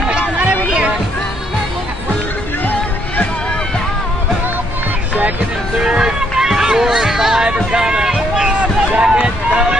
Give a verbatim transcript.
Not over here. Second and third. Four and five are coming. Second, coming.